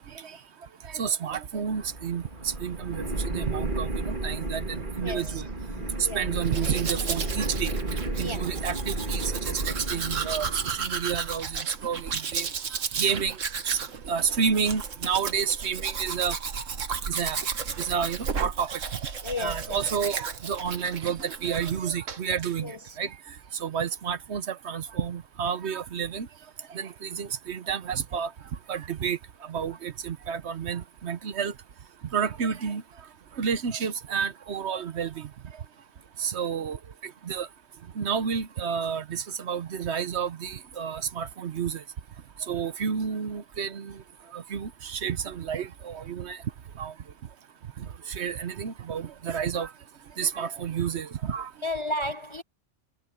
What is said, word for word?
So smartphone screen screen time refers to the amount of you know time that an individual Yes. spends on using their phone each day, including Yes. activities such as texting, uh, social media browsing, scrolling, game, gaming, uh, streaming. Nowadays, streaming is a is a is a you know hot topic, and Yes. also the online work that we are using, we are doing it Yes. right. So while smartphones have transformed our way of living, the increasing screen time has sparked a debate about its impact on men- mental health, productivity, relationships, and overall well-being. So like, the now we'll uh, discuss about the rise of the uh, smartphone users. So if you can, if you shed some light, or you wanna um, share anything about the rise of the smartphone usage. Yeah, like